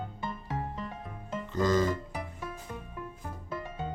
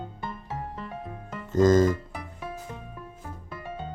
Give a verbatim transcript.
Good.